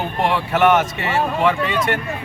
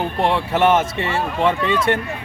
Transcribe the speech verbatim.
খেলা আজকে উপহার পেয়েছেন।